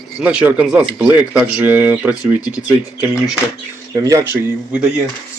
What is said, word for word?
Наче Арканзас Блек також працює, тільки цей камінючка м'якший і видає